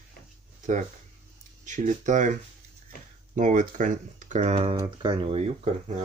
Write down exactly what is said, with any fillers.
Так, Chili Time. Новая ткань, ткань, тканевая юбка.